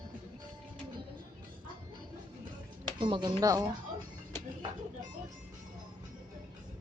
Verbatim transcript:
Ito maganda oh.